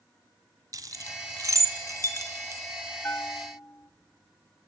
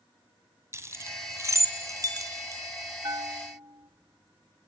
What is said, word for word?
(no speech)